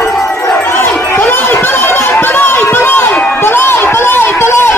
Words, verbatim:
Tuloy, tuloy, tuloy, tuloy, tuloy, tuloy, tuloy.